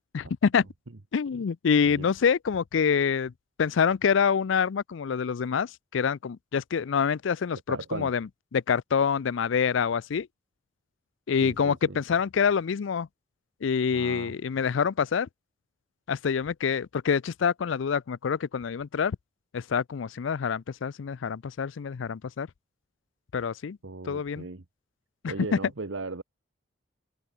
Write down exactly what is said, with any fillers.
Y Ya. no sé, como que pensaron que era una arma como la de los demás, que eran como, ya es que normalmente hacen los props como Cartón. de, de cartón, de madera o así, y Sí, sí, como que sí. pensaron que era lo mismo, Ah, y, y me dejaron pasar. Hasta yo me quedé, porque de hecho estaba con la duda, me acuerdo que cuando iba a entrar, estaba como, si me dejarán pasar, si me dejarán pasar, si me dejarán pasar, pero sí, todo ok. bien. Oye, no, pues la verdad.